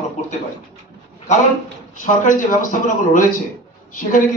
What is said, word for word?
করতে পারি, কারণ সরকারি যে ব্যবস্থাপনাগুলো রয়েছে সেখানে